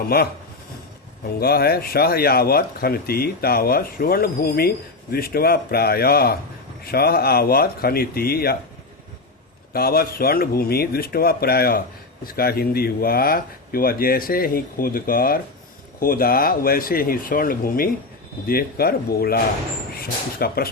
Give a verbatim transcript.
अंगा है सह यावत खनति तावत सुवर्ण भूमि दृष्टवा प्रायः। सह आवत खनिति तावत स्वर्ण भूमि दृष्टवा प्रायः। इसका हिंदी हुआ कि वह जैसे ही खोद कर खोदा वैसे ही स्वर्ण भूमि देखकर बोला। इसका प्रश्न